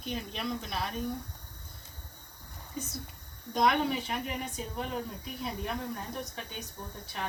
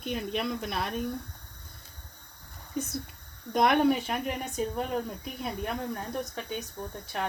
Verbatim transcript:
की हंडिया मैं बना रही हूँ। इस दाल हमेशा जो है ना सिल्वर और मिट्टी की हंडिया में बनाएं तो इसका टेस्ट बहुत अच्छा